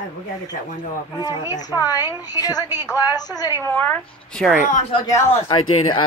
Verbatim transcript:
Right, we gotta get that window open. Well, he's fine. He doesn't need glasses anymore. Sherry. Oh, I'm so jealous. I dated.